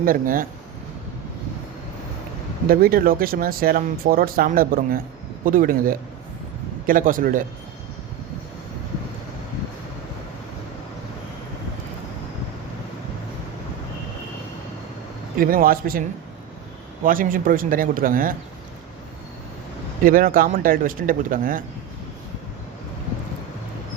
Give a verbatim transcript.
பாருங்க இந்த வீட்டு லொக்கேஷன் வந்து சேலம் ஃபோர் ரோட் சாமனாபுரங்க. புது வீடுங்க இது, கிழக்கு வீடு. இது பார்த்தீங்கன்னா wash machine washing machine provision தனியாக கொடுத்துருக்காங்க. இது பார்த்தீங்கன்னா காமன் டாய்லெட் வெஸ்டர்ன் டைப் கொடுத்துருக்காங்க.